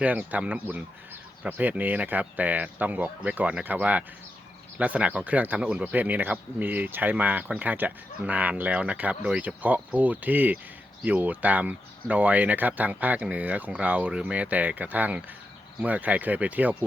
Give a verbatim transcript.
เครื่องทำน้ำอุ่นประเภทนี้นะครับแต่ต้องบอกไว้ก่อนนะครับว่าลักษณะของเครื่องทำน้ำอุ่นประเภทนี้นะครับมีใช้มาค่อนข้างจะนานแล้วนะครับโดยเฉพาะผู้ที่อยู่ตามดอยนะครับทางภาคเหนือของเราหรือแม้แต่กระทั่งเมื่อใครเคยไปเที่ยวภู